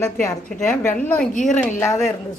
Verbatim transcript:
வெள்ளத்தை அரைச்சிட்டேன். வெள்ளம் ஈரம் இல்லாத இருந்துச்சு.